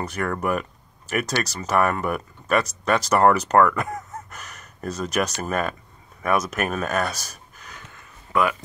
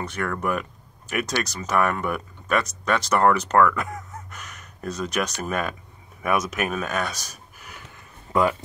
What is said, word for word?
here, but it takes some time, but that's that's the hardest part is adjusting that. That was a pain in the ass, but